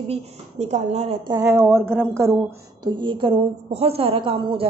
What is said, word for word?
भी निकालना रहता है और गर्म करो तो ये करो, बहुत सारा काम हो जाता है।